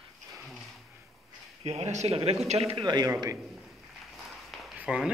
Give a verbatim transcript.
यार ऐसे लग रहा है कुछ चल फिर रहा है यहाँ पे। तूफान